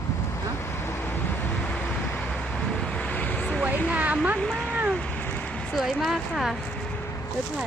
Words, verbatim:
สวยงามมากๆสวยมากค่ะ